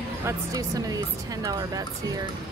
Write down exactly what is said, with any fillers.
Let's do some of these ten dollar bets here.